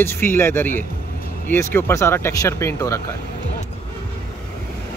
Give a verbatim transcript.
Feel है इधर, ये ये इसके ऊपर सारा टेक्सचर पेंट हो रखा है।